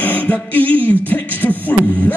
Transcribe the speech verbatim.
that Eve takes the fruit.